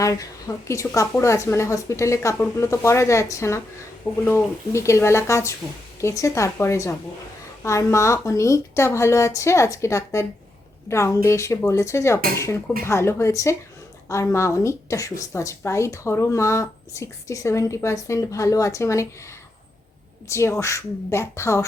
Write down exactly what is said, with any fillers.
আর কিছু কাপড়ও আছে, মানে হসপিটালের কাপড়গুলো তো পরা যাচ্ছে না, ওগুলো বিকেলবেলা কাচবো, কেচে তারপরে যাব। আর মা অনেকটা ভালো আছে, আজকে ডাক্তার রাউন্ডে এসে বলেছে যে অপারেশন খুব ভালো হয়েছে আর মা অনেকটা সুস্থ আছে। প্রায় ধরো মা সিক্সটি সেভেন্টি পার্সেন্ট ভালো আছে, মানে যে অস ব্যথা